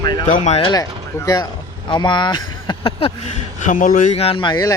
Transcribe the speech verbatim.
จองใหม่แล้วแหละกูแกเอามาเอามาลุยงานใหม่แหละ